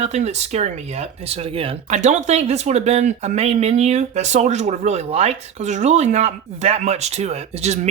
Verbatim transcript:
Nothing that's scaring me yet, they said again. I don't think this would have been a main menu that soldiers would have really liked, because there's really not that much to it. It's just